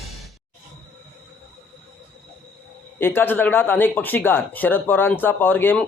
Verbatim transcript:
एकाच दगडात अनेक पक्षी गार. शरद पवारांचा पॉवर गेम